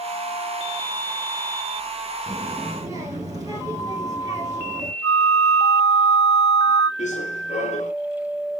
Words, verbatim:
Listen, Rambo.